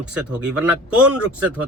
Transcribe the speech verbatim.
रुखसत होगी, वरना कौन रुखसत होता